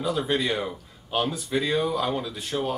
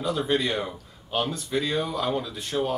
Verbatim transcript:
Another video. On this video I wanted to show off